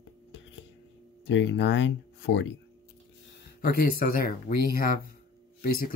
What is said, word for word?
thirty-nine, forty. Okay, so there we have basically